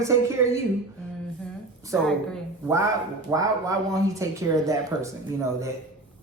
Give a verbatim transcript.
take care of you. Mm-hmm. So why why why won't he take care of that person? You know, that